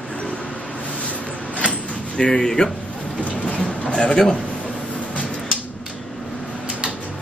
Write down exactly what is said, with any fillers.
There you go. Have a good one.